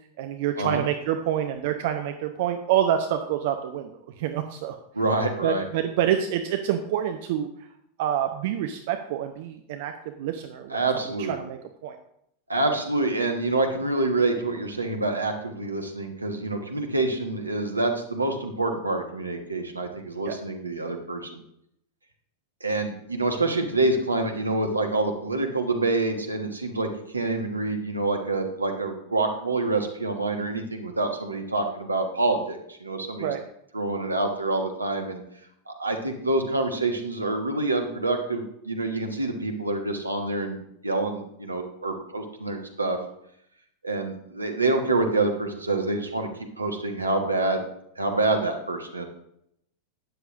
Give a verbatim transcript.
and you're trying to Uh-huh. make your point and they're trying to make their point, all that stuff goes out the window, you know. So, Right, but right. but but it's it's it's important to uh, be respectful and be an active listener when someone's trying to Absolutely. make a point. Absolutely, and, you know, I can really relate to what you're saying about actively listening because, you know, communication is that's the most important part of communication, I think, is Yeah, listening to the other person. And, you know, especially in today's climate, you know, with, like, all the political debates, and it seems like you can't even read, you know, like a like a guacamole recipe online or anything without somebody talking about politics, you know, somebody's right. throwing it out there all the time, and I think those conversations are really unproductive. You know, you can see the people that are just on there and yelling, you know, or posting their stuff, and they they don't care what the other person says. They just wanna keep posting how bad how bad that person is.